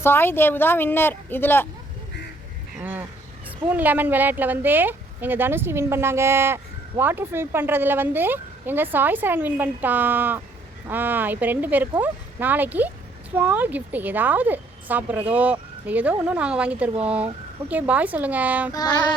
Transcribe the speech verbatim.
சாய் தேவ் தான் வின்னர் இதில். Spoon lemon விளையாட்டில் வந்து எங்கள் தனுஸ்ரீ வின் பண்ணாங்க. வாட்டர் ஃபில் பண்ணுறதுல வந்து எங்கள் சாய் சரண் வின் பண்ணிட்டான். இப்போ ரெண்டு பேருக்கும் நாளைக்கு ஸ்மால் கிஃப்ட் ஏதாவது சாப்பிட்றதோ இல்லை ஏதோ ஒன்றும் நாங்கள் வாங்கி தருவோம். ஓகே, பாய் சொல்லுங்கள்.